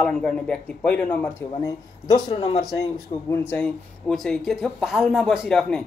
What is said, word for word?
पालन गर्ने व्यक्ति पहिलो नम्बर थियो भने दोस्रो नम्बर चाहिँ उसको गुण चाहिँ ऊ चाहिँ के थियो, पालमा बसिराख्ने